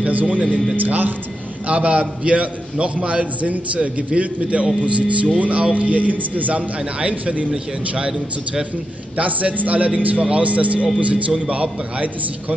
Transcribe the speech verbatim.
Personen in Betracht. Aber wir nochmal sind äh, gewillt, mit der Opposition auch hier insgesamt eine einvernehmliche Entscheidung zu treffen. Das setzt allerdings voraus, dass die Opposition überhaupt bereit ist, sich